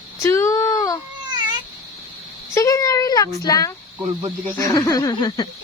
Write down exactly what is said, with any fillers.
Two. Sige na, relax lang. Kulbod di kasi.